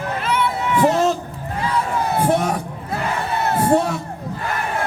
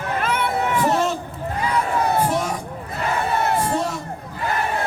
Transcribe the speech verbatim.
Fuck! Fuck! Fuck!